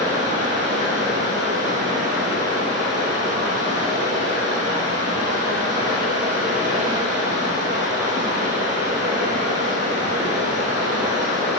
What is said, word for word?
(no speech)